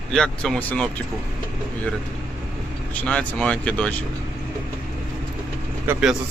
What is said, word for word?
Як цьому синоптику вірити? Починається маленький дощик. Капець.